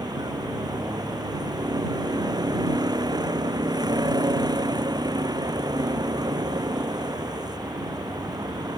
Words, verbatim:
(no speech)